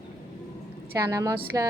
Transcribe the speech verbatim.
chana masala